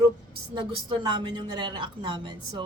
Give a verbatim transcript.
groups na gusto namin yung nare-react namin. So,